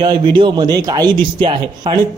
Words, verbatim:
या व्हिडिओमध्ये एक आई दिसते आहे आणि